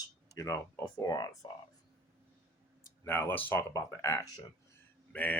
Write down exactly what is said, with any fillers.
you know, a four out of five. Now let's talk about the action. Man,